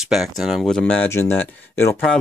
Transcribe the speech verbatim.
expect, and I would imagine that it'll probably